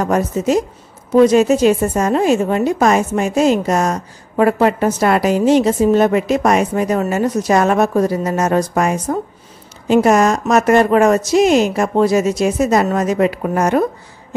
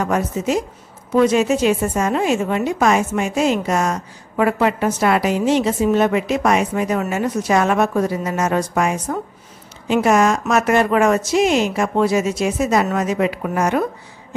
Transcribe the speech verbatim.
పరిస్థితి. పూజ అయితే చేసేసాను. ఇదిగోండి పాయసం అయితే ఇంకా ఉడకపట్టడం స్టార్ట్ అయింది. ఇంకా సిమ్లో పెట్టి పాయసం అయితే వండాను. అసలు చాలా బాగా కుదిరిందండి ఆ రోజు పాయసం. ఇంకా మా అత్తగారు కూడా వచ్చి ఇంకా పూజ అది చేసి దండం అది పెట్టుకున్నారు.